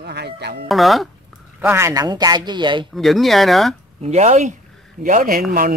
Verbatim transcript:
Có hai chồng nữa. Có hai nặng trai chứ gì. Ông Vĩnh với ai nữa? Với. Với thì mà